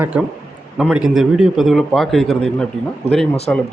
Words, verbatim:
வணக்கம். நம்ம இந்த வீடியோ பதிவில் பார்க்க இருக்கிறது என்ன அப்படின்னா குதிரை மசாலா